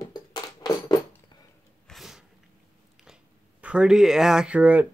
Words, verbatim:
Pretty accurate.